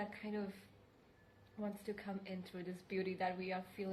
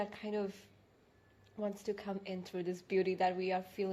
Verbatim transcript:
that kind of wants to come in through this beauty that we are feeling